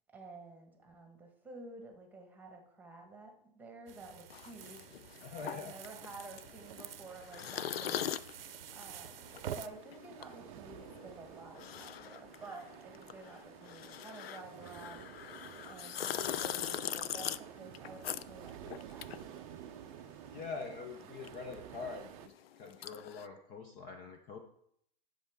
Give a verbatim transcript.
And um, the food, like I had a crab that there that was huge. Oh, yeah. I've never had or seen before like that. Um, so I did get an opportunity to spend a lot of time there, but I did get an opportunity to kind of drive around and see the best place I was looking at. Yeah, we had rented a car and just kind of drove along the coastline, and the coast